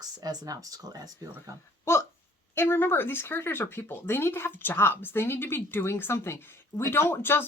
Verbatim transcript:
looks as an obstacle that has to be overcome. Well, and remember, these characters are people. They need to have jobs. They need to be doing something. We don't just